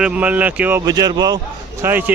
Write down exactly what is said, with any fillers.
માલના કેવા બજાર ભાવ થાય છે